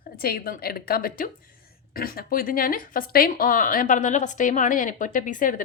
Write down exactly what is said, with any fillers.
ചെയ്ത് എടുക്കാൻ പറ്റും. അപ്പോൾ ഇത് ഞാൻ ഫസ്റ്റ് ടൈം ഞാൻ പറഞ്ഞ പോലെ ഫസ്റ്റ് ടൈമാണ് ഞാൻ ഇപ്പോൾ ഒറ്റ പീസേ എടുത്തിട്ട്